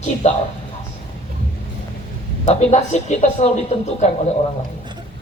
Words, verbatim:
kita. Tapi nasib kita selalu ditentukan oleh orang lain.